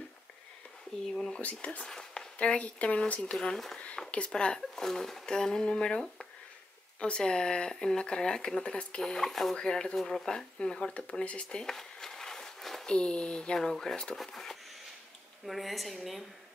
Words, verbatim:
y bueno, cositas. Traigo aquí también un cinturón que es para cuando te dan un número, o sea, en una carrera, que no tengas que agujerar tu ropa. Mejor te pones este y ya no agujeras tu ropa. Bueno, ya desayuné.